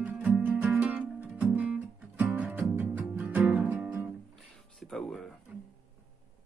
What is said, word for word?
Je sais pas où... Euh...